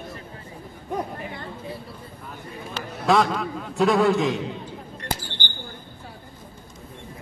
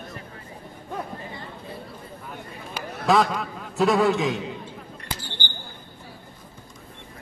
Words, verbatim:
Back to the whole game.